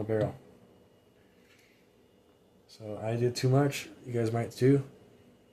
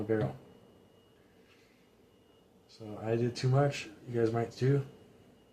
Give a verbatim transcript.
barrel. So I did too much. You guys might too.